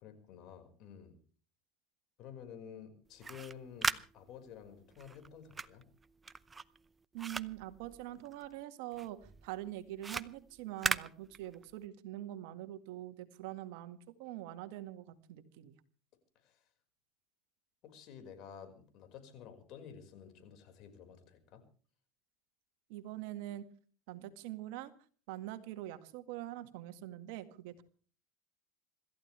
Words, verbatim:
그랬구나. 음. 그러면은 지금 아버지랑도 통화를 했던 상태야? 음, 아버지랑 통화를 해서 다른 얘기를 하긴 했지만 아버지의 목소리를 듣는 것만으로도 내 불안한 마음이 조금 완화되는 것 같은 느낌이야. 혹시 내가 남자친구랑 어떤 일이 있었는지 좀 더 자세히 물어봐도 될까? 이번에는 남자친구랑 만나기로 약속을 하나 정했었는데 그게